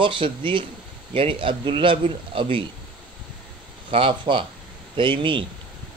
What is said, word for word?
सिद्दीक यानी अब्दुल्ला बिन अबी खाफा तैमी